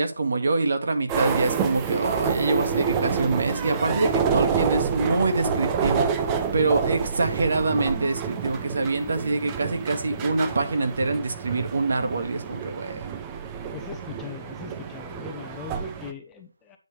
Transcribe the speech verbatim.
es como yo y la otra mitad ya es como que ya llevas casi un mes y aparte lo tienes muy descriptivo, pero exageradamente, es como que se avienta así de que casi casi una página entera en describir un árbol. Es escuchar, es escuchar. Bueno, la verdad es que